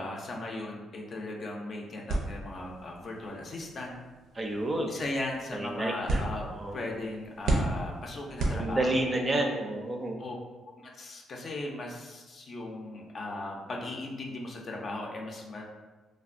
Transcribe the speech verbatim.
Ah, sa ngayon, eh, talagang may tinatawag tayong mga, ah, virtual assistant. Ayun, Isa yan sa very mga, nice, ah, oo. puwedeng, ah, pasukin sa Ang dali trabaho. na niyan, oo. O mas kasi mas yung, ah, pag-iintindi mo sa trabaho, eh, mas ma